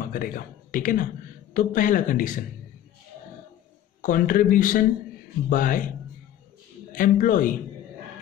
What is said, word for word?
करेगा, ठीक है ना। तो पहला कंडीशन, कंट्रीब्यूशन बाय एम्प्लॉय